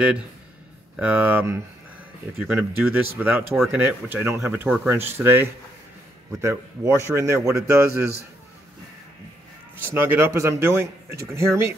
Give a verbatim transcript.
Um, if you're going to do this without torquing it, which I don't have a torque wrench today, with that washer in there, what it does is snug it up as I'm doing, as you can hear me,